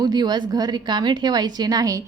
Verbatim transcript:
नऊ दिवस घर रिकामे ठेवायचे नाही.